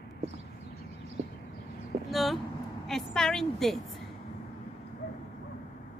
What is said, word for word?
No, expiring date.